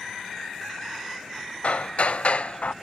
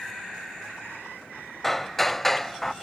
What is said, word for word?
(no speech)